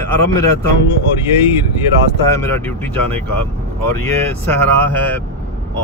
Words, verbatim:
अरब में रहता हूँ और यही ये रास्ता है मेरा ड्यूटी जाने का, और ये सहरा है